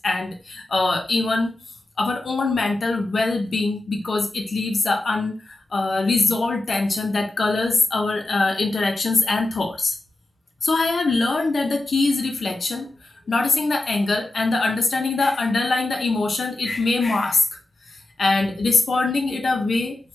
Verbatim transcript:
and uh, even our own mental well-being, because it leaves a unresolved tension that colors our uh, interactions and thoughts. So I have learned that the key is reflection, noticing the anger and the understanding the underlying the emotion it may mask, and responding in a way